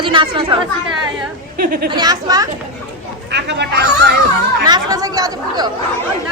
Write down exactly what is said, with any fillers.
नाच्न छ अनि आसमा आँखाबाट नाच्न छ कि अझ पुग्यो